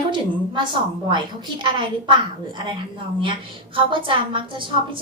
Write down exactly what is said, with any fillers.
เขาถึงมาส่องบ่อยเขาคิดอะไรหรือเปล่าหรืออะไรทำนองเนี้ยเขาก็จะมักจะชอบที่